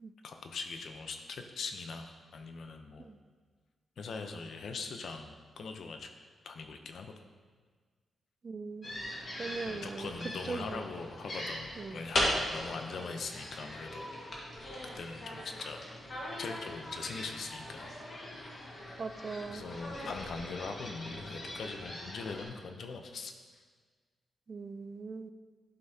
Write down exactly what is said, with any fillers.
음. 가끔씩 이제 뭐 스트레칭이나 아니면은 뭐 음. 회사에서 이제 헬스장 끊어줘가지고 다니고 있긴 하거든. 음. 무조건 그러면 운동을 그쪽이 하라고 하거든. 음. 왜냐하면 너무 앉아만 있으니까 아무래도 그때는 좀 진짜 체력적으로 문제 생길 수 있으니까. 맞아. 그래서 반강제로 하고 있는데 여태까지 뭐 문제되는 그런 적은 없었어. 음.